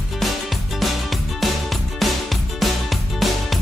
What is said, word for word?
(no speech)